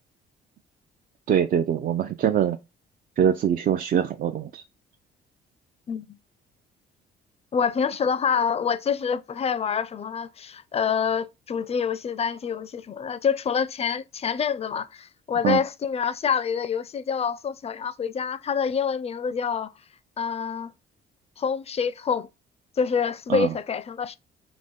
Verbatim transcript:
对对对，我们真的觉得自己需要学很多东西。嗯。我平时的话，我其实不太玩儿什么呃主机游戏、单机游戏什么的，就除了前前阵子嘛，我在 嗯 Steam 上下了一个游戏叫《送小羊回家》，它的英文名字叫嗯、呃 Home Sweet Home，就是 Sweet 嗯改成了